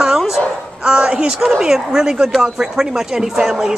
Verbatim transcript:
pounds. Uh, he's going to be a really good dog for pretty much any family. He's